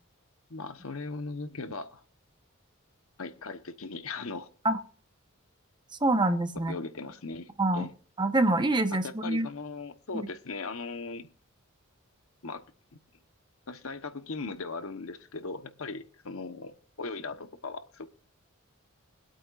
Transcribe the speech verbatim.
まあ、それを除けば、はい、快適に、あの、あ、そうなんですね。泳げてますね。あ、え、あ、でもいいですね。あと、やっぱりそういう。その、そうですね、あの、まあ、私在宅勤務ではあるんですけど、やっぱり、その、泳いだ後とかは、すごく